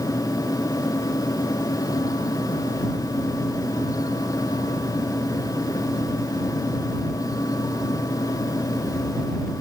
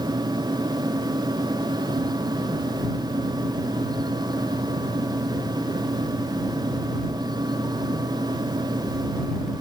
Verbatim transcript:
(no speech)